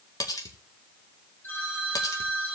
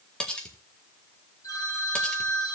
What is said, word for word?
(no speech)